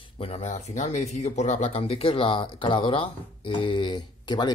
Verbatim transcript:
Bueno, al final me he decidido por la Black and Decker, la caladora, eh, que vale